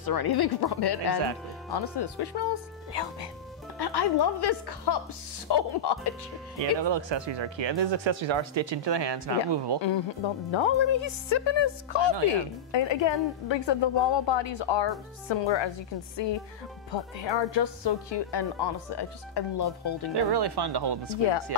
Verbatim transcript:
or anything from it. Exactly. And honestly, the Squishmallows, a little bit. I love this cup so much. Yeah, the little accessories are cute. And these accessories are stitched into the hands, not yeah. movable. Mm-hmm. No, no, I mean, he's sipping his coffee. Know, yeah. And again, like I said, the Wawa bodies are similar, as you can see, but they are just so cute. And honestly, I just, I love holding They're them. They're really fun to hold and squeeze. Yeah. yeah.